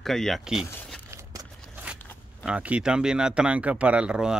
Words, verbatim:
Y aquí. Aquí también atranca para el rodaje.